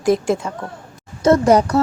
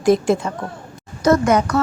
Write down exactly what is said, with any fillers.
দেখতে থাকো। তো দেখো